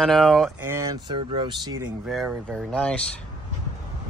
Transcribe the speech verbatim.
Piano and third row seating, very, very nice.